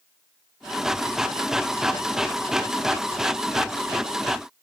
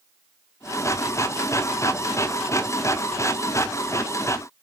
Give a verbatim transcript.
(no speech)